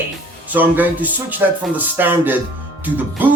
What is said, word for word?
So I'm going to switch that from the standard to the boost.